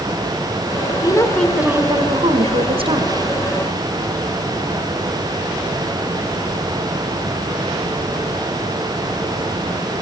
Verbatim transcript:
You don't think that I would let you home before it gets dark?